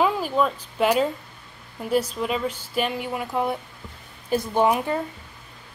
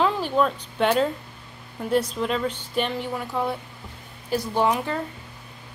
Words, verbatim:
Normally works better when this, whatever stem you want to call it, is longer.